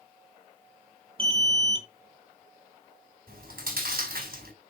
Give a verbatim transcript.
(no speech)